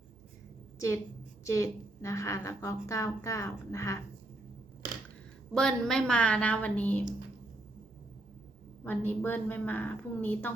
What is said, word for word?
เจ็ดเจ็ดนะคะแล้วก็เก้าเก้านะคะเบิ้ลไม่มานะวันนี้วันนี้เบิ้ลไม่มาพรุ่งนี้ต้อง